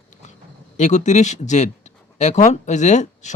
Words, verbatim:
একত্রিশ জেড। এখন ওই যে